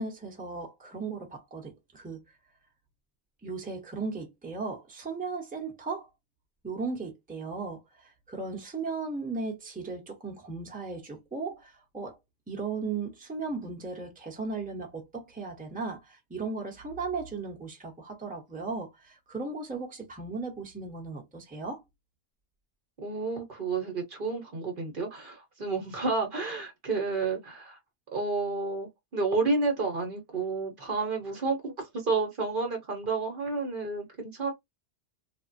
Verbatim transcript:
에서 그런 거를 봤거든. 그 요새 그런 게 있대요. 수면 센터 요런 게 있대요. 그런 수면의 질을 쪼끔 검사해 주고 어 "이런 수면 문제를 개선하려면 어떻게 해야 되나?" 이런 거를 상담해 주는 곳이라고 하더라고요. 그런 곳을 혹시 방문해 보시는 거는 어떠세요? 오 그거 되게 좋은 방법인데요. 그래서 뭔가 그 어 근데 어린애도 아니고 밤에 무서운 곳 가서 병원에 간다고 하면은 괜찮